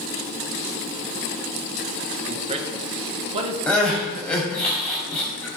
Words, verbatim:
What is